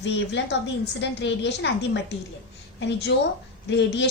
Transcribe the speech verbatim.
wavelength of the incident radiation and the material. यानी जो radiation